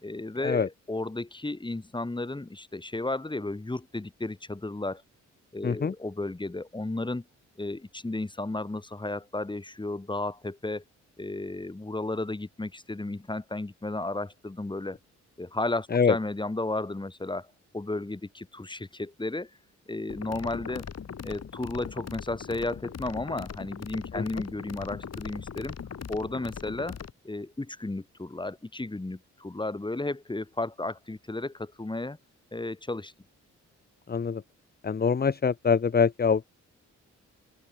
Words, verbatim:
Eee, ve Evet. oradaki insanların, işte, şey vardır ya, böyle, yurt dedikleri çadırlar, Hı eee, hı. o bölgede. Onların, eee, içinde insanlar nasıl hayatlar yaşıyor, dağ, tepe, eee, buralara da gitmek istedim. İnternetten gitmeden araştırdım, böyle. Eee, hâlâ sosyal Evet. medyamda vardır mesela o bölgedeki tur şirketleri. Eee, normalde, eee, turla çok mesela seyahat etmem ama, hani, gideyim Hı hı. kendim göreyim, araştırayım isterim. Orada mesela, eee, üç günlük turlar, iki günlük turlar, böyle, hep, eee, farklı aktivitelere katılmaya, eee, çalıştım. Anladım. Ya, normal şartlarda belki Av